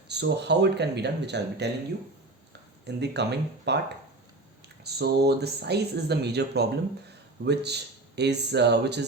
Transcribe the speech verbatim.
So how it can be done, which I'll be telling you in the coming part. So the size is the major problem which is uh, which is